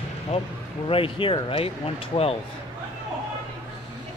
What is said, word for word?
Oh, we're right here, right? one twelve.